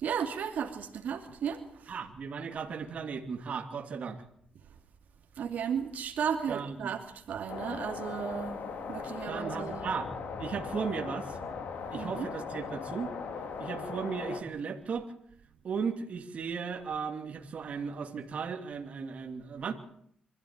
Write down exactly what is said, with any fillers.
Ja, Schwerkraft ist eine Kraft, ja. Ah, wir waren ja gerade bei den Planeten. Ha, Gott sei Dank. Okay, und starke dann, Kraft war eine, also möglicherweise... Ah, ich habe vor mir was. Ich hoffe, das zählt dazu. Ich habe vor mir, ich sehe den Laptop und ich sehe, ähm, ich habe so ein aus Metall, ein, ein, ein Wand...